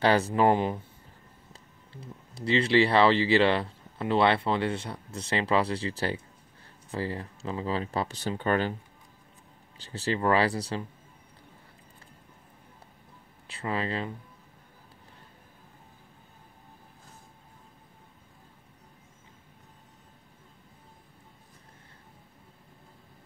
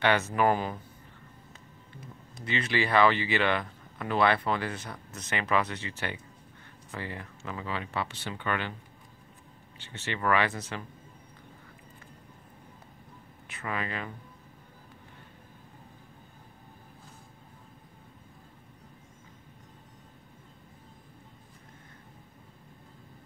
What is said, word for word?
as normal. Usually how you get a, a new iPhone, this is the same process you take. Oh yeah, I'm gonna go ahead and pop a SIM card in. As you can see, Verizon SIM. Try again.